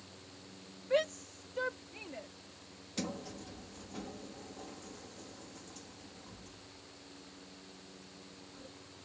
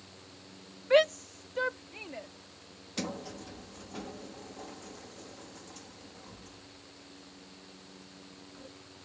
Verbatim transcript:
Mister Penis!